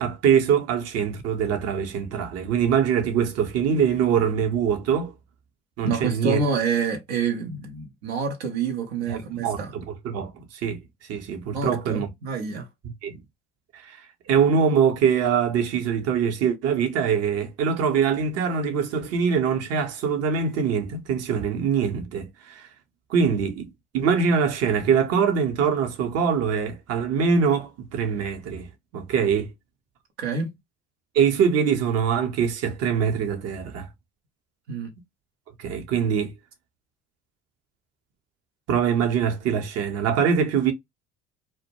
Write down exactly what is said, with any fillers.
appeso al centro della trave centrale. Quindi immaginati questo fienile enorme, vuoto, non Ma c'è quest'uomo niente, è, è morto, vivo, come, è come sta? morto purtroppo. Sì, sì, sì, purtroppo è Morto? morto. Aia. Sì. È un uomo che ha deciso di togliersi la vita e, e lo trovi all'interno di questo fienile, non c'è assolutamente niente, attenzione, niente. Quindi immagina la scena che la corda intorno al suo collo è almeno tre metri, ok? E Ok? i suoi piedi sono anch'essi a tre metri da terra, Mm. ok? Quindi prova a immaginarti la scena. La parete più vicina